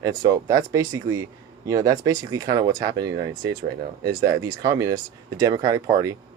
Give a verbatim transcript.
And so that's basically, you know, that's basically kind of what's happening in the United States right now, is that these communists, the Democratic Party,